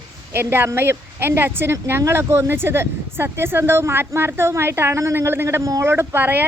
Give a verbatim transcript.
എൻ്റെ അമ്മയും എൻ്റെ അച്ഛനും ഞങ്ങളൊക്കെ ഒന്നിച്ചത് സത്യസന്ധവും ആത്മാർത്ഥവുമായിട്ടാണെന്ന് നിങ്ങൾ നിങ്ങളുടെ മോളോട് പറയാൻ